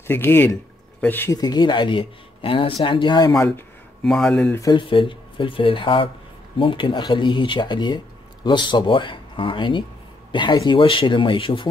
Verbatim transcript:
ثقيل، فالشي ثقيل عليه. يعني هسه عندي هاي مال مال الفلفل، فلفل الحار، ممكن اخليه هيجي عليه للصبح، ها عيني، بحيث يوشل المي. شوفوا